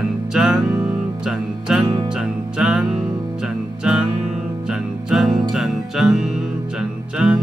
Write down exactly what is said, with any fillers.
짠, 짠, 짠, 짠, 짠, 짠, 짠, 짠, 짠, 짠, 짠, 짠, 짠.